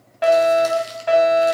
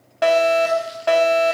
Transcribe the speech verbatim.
(no speech)